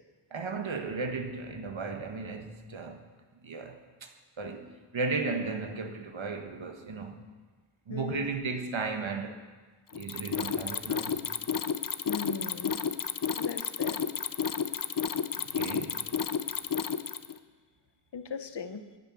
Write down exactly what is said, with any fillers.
I haven't uh, read it uh, in a while. I mean, I just uh, yeah, sorry, read it and then I kept it a while because you know, book Mm-hmm. reading takes time and usually sometimes no. Mm-hmm. That's there. Okay, Interesting.